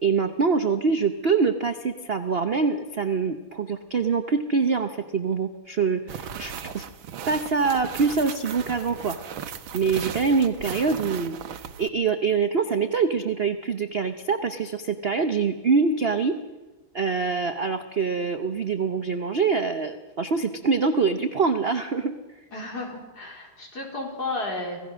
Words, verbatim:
Et maintenant, aujourd'hui, je peux me passer de ça, voire même, ça me procure quasiment plus de plaisir, en fait, les bonbons. Je, je trouve pas ça, plus ça aussi bon qu'avant, quoi. Mais j'ai quand même eu une période où... Et, et, et honnêtement, ça m'étonne que je n'ai pas eu plus de caries que ça, parce que sur cette période, j'ai eu une carie, euh, alors que, au vu des bonbons que j'ai mangés, euh, franchement, c'est toutes mes dents qu'aurait dû prendre, là. Je te comprends. euh,